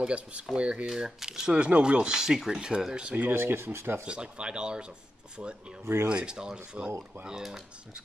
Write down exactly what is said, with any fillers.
We got some square here. So there's no real secret to it. So you gold. Just get some stuff that's like five dollars a foot. You know, really, six dollars a foot. Gold. Wow. Yeah. That's